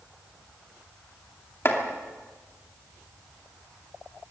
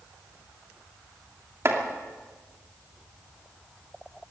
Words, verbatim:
(no speech)